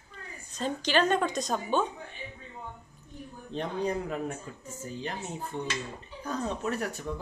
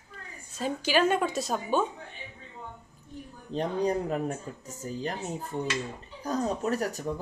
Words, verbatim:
সাইম কি রান্না করতেছ আব্বু? ইয়াম ইয়াম রান্না করতেছে, ইয়ামি ফুড। হ্যাঁ পড়ে যাচ্ছে বাবা।